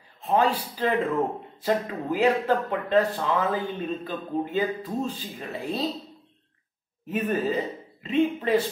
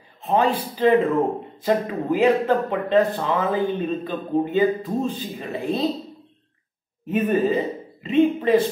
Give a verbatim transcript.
hoisted road, சற்று உயர்த்தப்பட்ட சாலையில் இருக்கக்கூடிய தூசிகளை இது ரீப்ளேஸ்